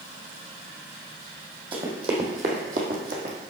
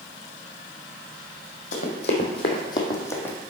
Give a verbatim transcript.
(no speech)